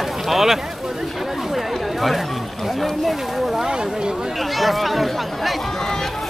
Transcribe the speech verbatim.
好嘞。还是给你。那那个给我拿了，这个。